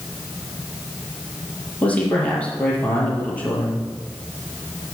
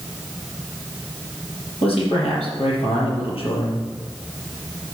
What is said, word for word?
Was he perhaps very fond of little children?